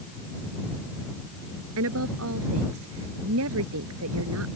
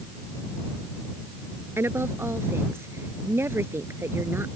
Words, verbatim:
And above all things, never think that you're not